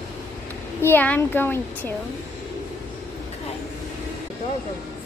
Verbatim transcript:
Yeah, I'm going to. Okay.